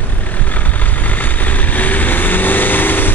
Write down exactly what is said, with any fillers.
(no speech)